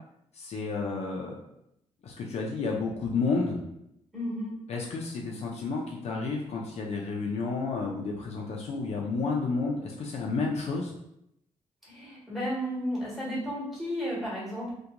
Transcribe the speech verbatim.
C'est, heu, parce que tu as dit: «Il y a beaucoup de monde». Mmh mh. Est-ce que c'est des sentiments qui t'arrivent quand il y a des réunions, heu, ou des présentations où il y a moins de monde? Est-ce que c'est la même chose? Bah, mmh, ça dépend qui, heu, par exemple.